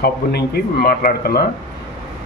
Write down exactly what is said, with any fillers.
అప్పటి నుంచి మాట్లాడుతున్నా.